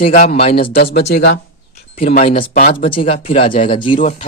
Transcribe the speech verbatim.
बचेगा, माइनस दस बचेगा, फिर माइनस पाँच बचेगा, फिर आ जाएगा जीरो,